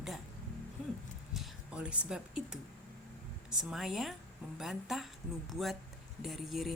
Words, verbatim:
dan hmm, oleh sebab itu Semaya membantah nubuat dari Yeremia